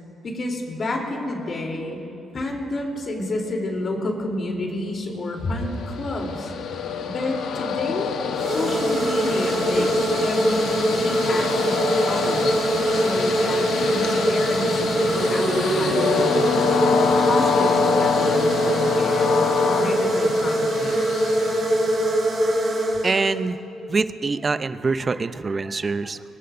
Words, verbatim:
Because back in the day, fandoms existed in local communities or fan clubs. But today, social media makes them impactful powerful. So that transparency and amplifies positive messages and negative content. And with A I and virtual influencers,